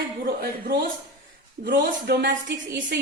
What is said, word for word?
gross gross domestic is a